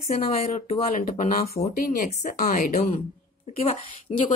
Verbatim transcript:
என்னவாயிரும் two all into பண்ணால் fourteen X ஆகிடும். ஓகேவா? இங்கே